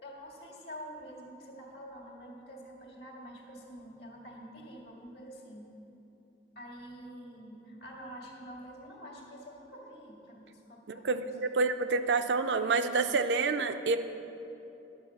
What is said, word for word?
Eu não sei se é o mesmo que você tá falando. Eu lembro de ter sido repaginada, mas, tipo assim, ela tá em perigo, alguma coisa assim. Aí. Ah, não, acho que não é o mesmo, não. Acho que esse eu nunca vi. Que a pessoa... Nunca vi, depois eu vou tentar achar o nome. Mas o da Selena, eu.